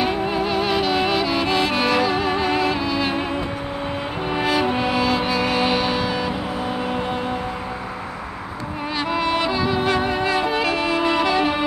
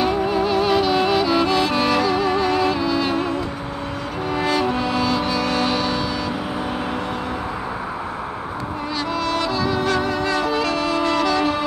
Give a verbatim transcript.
(no speech)